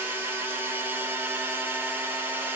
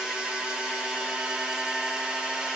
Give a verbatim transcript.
(no speech)